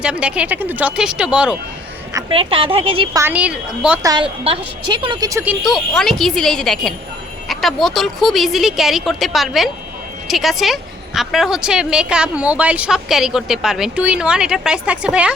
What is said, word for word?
যেমন দেখেন এটা কিন্তু যথেষ্ট বড়। আপনার একটা আধা কেজি পানির বোতল বা যে কোনো কিছু কিন্তু অনেক ইজিলি, এই যে দেখেন একটা বোতল খুব ইজিলি ক্যারি করতে পারবেন, ঠিক আছে। আপনার হচ্ছে মেকআপ, মোবাইল সব ক্যারি করতে পারবেন। টু ইন ওয়ান, এটা প্রাইস থাকছে ভাইয়া